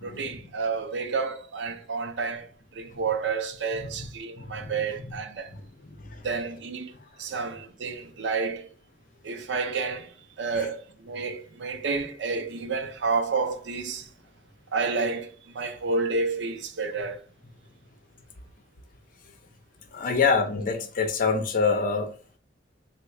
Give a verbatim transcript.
routine. Uh, wake up and on time, drink water, stretch, clean my bed, and then eat something light. If I can uh, ma- maintain a, even half of this, I like my whole day feels better. Uh, yeah, that's that sounds uh,